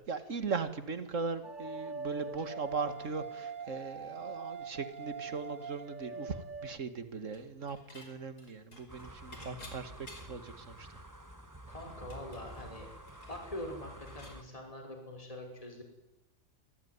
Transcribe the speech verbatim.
Ya illa ki benim kadar e, böyle boş abartıyor e, şeklinde bir şey olmak zorunda değil. Ufak bir şey de bile ne yaptığın önemli yani. Bu benim için bir farklı perspektif olacak sonuçta. Kanka valla hani bakıyorum hakikaten insanlarla konuşarak çözüp